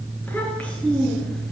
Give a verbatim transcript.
Puppy